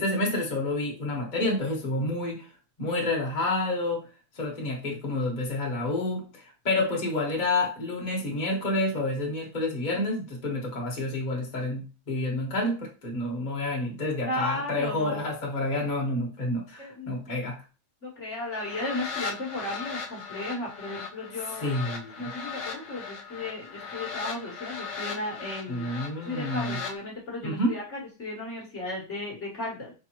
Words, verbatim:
Este semestre solo vi una materia, entonces estuvo muy, muy relajado, solo tenía que ir como dos veces a la U, pero pues igual era lunes y miércoles, o a veces miércoles y viernes, entonces pues me tocaba sí o sí igual estar en- viviendo en Cali, porque pues no, no voy a venir desde acá tres horas Claro. hasta por allá, no, no, no, pues no, no pega. No creas, la vida de un estudiante foráneo es compleja. Por ejemplo, yo, no Sí. sé si te acuerdas, pero yo estudié, yo estudié trabajo social, yo estudié en, la- en- yo estudié en el Cauca, Mm. obviamente, pero yo no estudié Ujú. acá, yo estudié en la Universidad de, de Caldas.